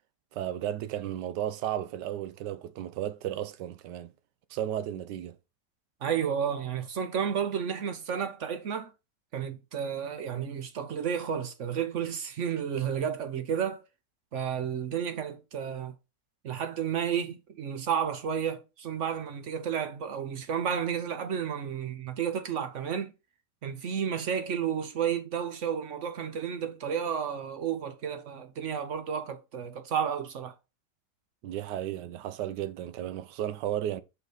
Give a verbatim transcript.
فبجد كان الموضوع صعب في الاول كده، وكنت متوتر اصلا كمان، خصوصا وقت النتيجة. ايوه اه، يعني خصوصا كمان برضو ان احنا السنه بتاعتنا كانت آه، يعني مش تقليديه خالص، كانت غير كل السنين اللي جت قبل كده. فالدنيا كانت آه، لحد ما ايه صعبه شويه، خصوصا بعد ما النتيجه طلعت ب- او مش كمان بعد ما النتيجه طلعت، قبل ما النتيجه تطلع كمان كان في مشاكل وشويه دوشه، والموضوع كان ترند بطريقه اوفر كده. فالدنيا برضو اه كانت كانت صعبه قوي بصراحه. دي حقيقة، دي حصل جدا كمان، وخصوصا حوار يعني